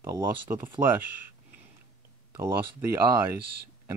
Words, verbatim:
the lust of the flesh, the lust of the eyes, and